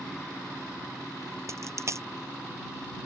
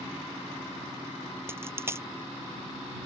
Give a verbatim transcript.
(no speech)